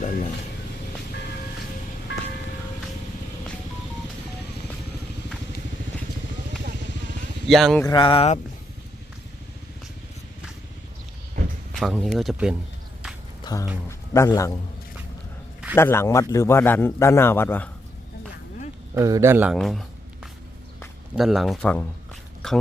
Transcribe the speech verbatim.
ด้านในยังครับฝั่งนี้ก็จะเป็นทางด้านหลังด้านหลังวัดหรือว่าด้านด้านหน้าวัดวะด้านหลังเออด้านหลังด้านหลังฝั่ง